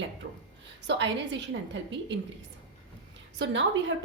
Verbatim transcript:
electrode. So ionization enthalpy increase. So now we have to